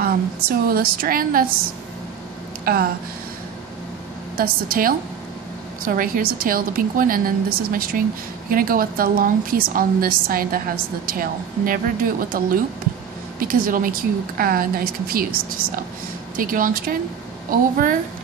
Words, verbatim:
Um, so the strand, that's uh, that's the tail. So right here's the tail, the pink one, and then this is my string. You're gonna go with the long piece on this side that has the tail. Never do it with the loop, because it'll make you uh, guys confused. So take your long strand over